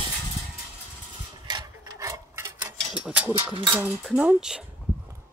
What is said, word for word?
Trzeba kurką zamknąć.